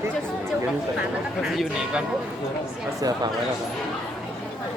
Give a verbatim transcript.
อยู่นี่ก่อนเสื้อฝากไว้แล้วกัน